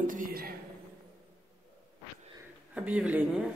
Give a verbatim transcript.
Дверь. Объявление.